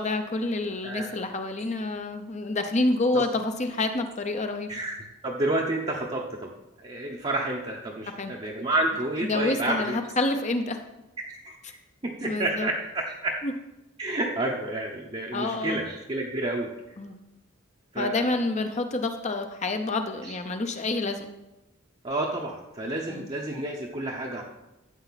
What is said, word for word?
ده كل الناس اللي حوالينا داخلين جوّه طب تفاصيل حياتنا بطريقة رهيبة. طب دلوقتي أنت خطبت طب آآ الفرح إمتى؟ طب مش طب يا جماعة أنتم إيه طيب اتجوزت ه عقدوا هتخلّف إمتى؟ بالضبط. عارفه يعني ده آه، مشكلة، آه. مشكلة كبيرة أوي. إمم. ف فدايمًا بنحُط ضغطة في حياة بعض يعني ما لوش أي لازمة. آه طبعًا، فلازم لازم نعزل كل حاجة